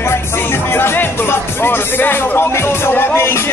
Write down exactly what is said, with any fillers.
Ora,